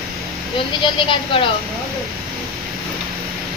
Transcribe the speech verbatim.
জলদি জলদি কাজ করো।